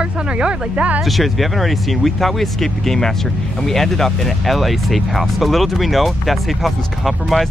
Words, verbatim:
on our yard like that. So Sharers, if you haven't already seen, we thought we escaped the game master and we ended up in an L A safe house. But little did we know that safe house was compromised